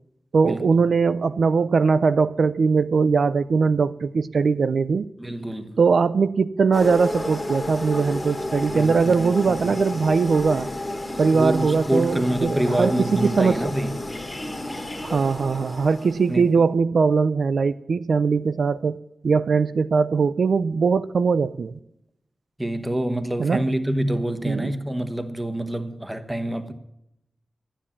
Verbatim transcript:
तो बिल्कुल उन्होंने अपना वो करना था डॉक्टर की, मेरे को याद है कि उन्होंने डॉक्टर की स्टडी करनी थी। बिल्कुल। तो आपने कितना ज़्यादा सपोर्ट किया था अपनी बहन को स्टडी के अंदर। अगर वो भी बात है ना, अगर भाई होगा, परिवार वो होगा, तो सपोर्ट करना तो परिवार हर में किसी की बनता ही है ना समस्या, भाई। हाँ हाँ हाँ, हर किसी की नहीं, जो अपनी प्रॉब्लम्स हैं लाइफ की, फैमिली के साथ या फ्रेंड्स के साथ होके वो बहुत कम हो जाती है यही तो मतलब है ना। फैमिली तो भी तो बोलते हैं ना हम्म, इसको, मतलब जो मतलब हर टाइम